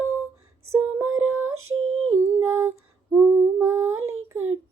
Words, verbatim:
ಸುಮರಾಶಿಯಿಂದ ಹೂಮಾಲೆ ಕಟ್ಟಿ